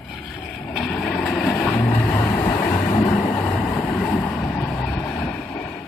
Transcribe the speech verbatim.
(no speech)